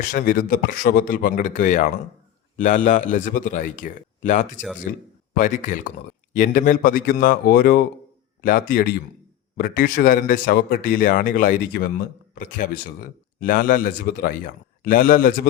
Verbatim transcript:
Election വിരുദ്ധ പ്രക്ഷോഭത്തിൽ പങ്കെടുക്കുകയാണ് ലാല ലജപത് റായിക്ക് ലാത്തി ചാർജിൽ പരിക്കേൽക്കുന്നത്. എൻ്റെ മേൽ പതിക്കുന്ന ഓരോ ലാത്തിയടിയും ബ്രിട്ടീഷുകാരൻ്റെ ശവപ്പെട്ടിയിലെ ആണികളായിരിക്കുമെന്ന് പ്രഖ്യാപിച്ചത് ലാല ലജപത് റായിയാണ്. ലാല ലജപത്